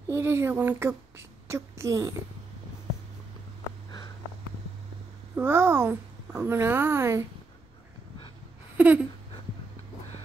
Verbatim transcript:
いいですよ、このチョッキ。うわお、危ない。